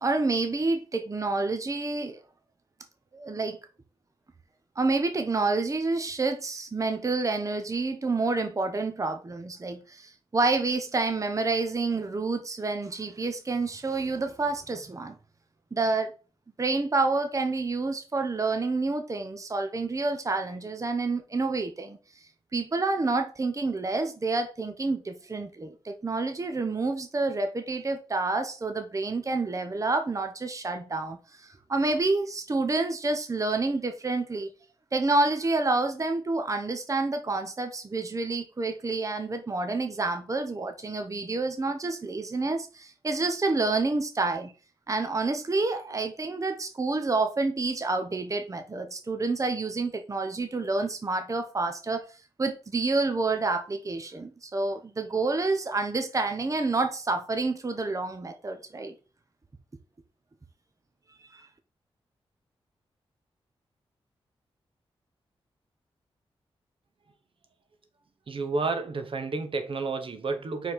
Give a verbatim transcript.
Or maybe technology, like, or maybe technology just shifts mental energy to more important problems. Like, why waste time memorizing routes when G P S can show you the fastest one? The brain power can be used for learning new things, solving real challenges, and in- innovating. People are not thinking less, they are thinking differently. Technology removes the repetitive tasks so the brain can level up, not just shut down. Or maybe students just learning differently. Technology allows them to understand the concepts visually, quickly, and with modern examples. Watching a video is not just laziness, it's just a learning style. And honestly, I think that schools often teach outdated methods. Students are using technology to learn smarter, faster, with real world application. So the goal is understanding and not suffering through the long methods, right? You are defending technology, but look at